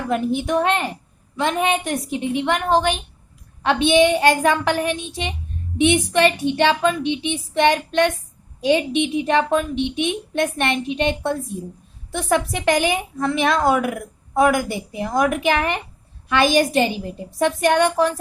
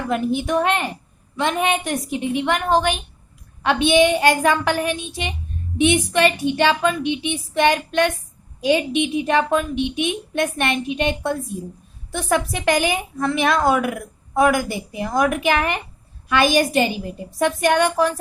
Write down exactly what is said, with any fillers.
One ही तो है, one है तो इसकी डिग्री वन हो गई। अब ये एग्जाम्पल है नीचे, D square theta upon D T square plus eight D theta upon D T plus nine theta equal zero. तो सबसे पहले हम यहाँ ऑर्डर ऑर्डर देखते हैं। ऑर्डर क्या है? Highest derivative. सबसे ज़्यादा कौन सा